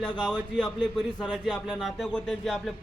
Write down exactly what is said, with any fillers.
आपल्या गावाची, आपल्या परिसराची, आपल्या नात्यागोत्यांची, आपल्या